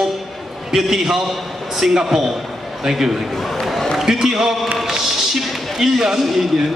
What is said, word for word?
뷰티헙 싱가포르. Thank you, thank you. 뷰티헙 십일 년.